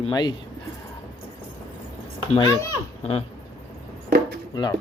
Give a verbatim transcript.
માઈ માઈ હા લાવ